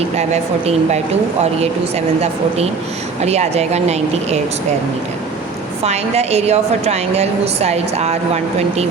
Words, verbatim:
निकला है fourteen by two और ये टू सेवन ज़ा फोर्टीन और ये आ जाएगा ninety eight square metre. Find the area of a triangle whose sides are one twenty